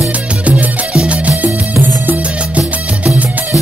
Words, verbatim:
(no speech)